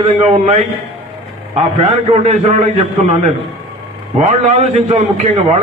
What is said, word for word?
విధంగా ఉన్నాయి. ఆ ఫ్యాన్ కి ఓటేసిన వాళ్ళకి చెప్తున్నాను నేను, వాళ్ళు ఆలోచించాలి. ముఖ్యంగా వాళ్ళ